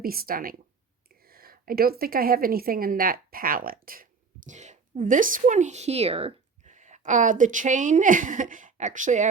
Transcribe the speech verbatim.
be stunning. I don't think I have anything in that palette. This one here, uh, the chain, actually I